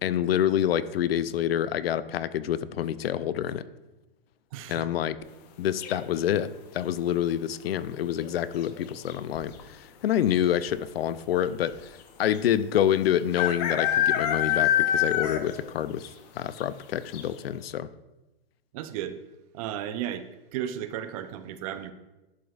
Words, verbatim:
And literally like three days later, I got a package with a ponytail holder in it. And I'm like, this, that was it. That was literally the scam. It was exactly what people said online. And I knew I shouldn't have fallen for it, but I did go into it knowing that I could get my money back because I ordered with a card with uh, fraud protection built in. So that's good. Uh, and yeah, kudos to the credit card company for having you